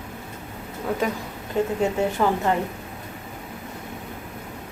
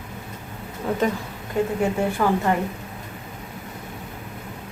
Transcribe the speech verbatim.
ওটা খেতে খেতে সন্ধ্যায়